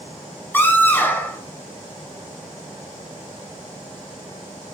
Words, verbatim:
(no speech)